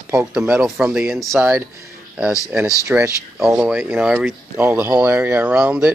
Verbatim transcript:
poke the metal from the inside uh, and it's stretched all the way, you know, every all the whole area around it.